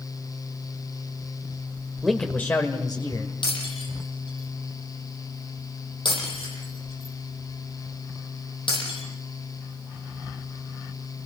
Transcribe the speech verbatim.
Lincoln was shouting in his ear.